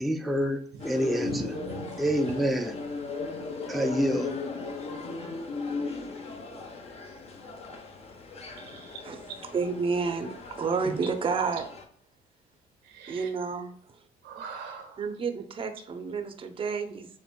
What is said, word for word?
He heard and he answered. Amen. I yield. Amen. Glory be to God. You know, I'm getting a text from Minister Dave. He's